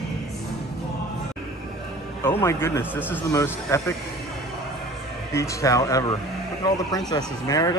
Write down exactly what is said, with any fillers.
Oh my goodness, this is the most epic beach towel ever. Look at all the princesses. Merida.